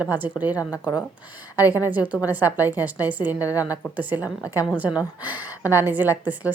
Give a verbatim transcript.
ভাজি করে রান্না করো। আর এখানে যেহেতু মানে সাপ্লাই গ্যাস নাই, সিলিন্ডারে রান্না করতেছিলাম, কেমন যেন মানে আনইজি লাগতেছিল।